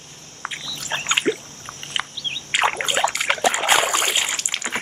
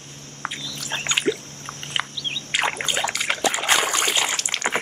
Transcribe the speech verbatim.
(no speech)